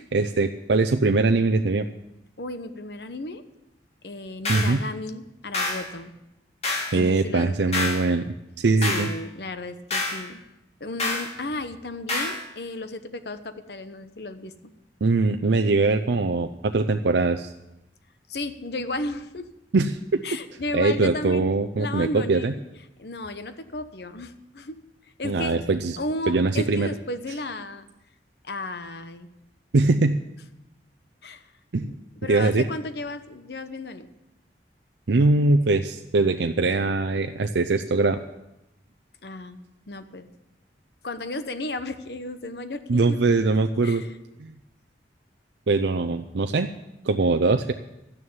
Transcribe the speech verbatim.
Este, ¿cuál es su primer anime que se vio? Uy, mi primer anime, eh, Ujú. Noragami Aragoto. No sé Eh, si lo... parece muy bueno. Sí, sí, sí. Sí, la verdad es que sí. Un- ah, y también eh, Los Siete Pecados Capitales, no sé si lo has visto. Mm, me llegué a ver como cuatro temporadas. Sí, yo igual. Yo Ey, igual, yo pero también tú como la que me copias, abandoné. ¿eh? No, yo no te copio. Es A ver, que, pues, pues yo uh, nací es que primero. después de la... Ay, ¿Qué pero ibas a ¿hace cuánto decir? llevas, llevas viendo anime? No, pues desde que entré a, a este sexto grado. Ah, no, pues. ¿Cuántos años tenía? Porque usted es mayor que No, yo. pues no me acuerdo. Pues no, no sé, como doce.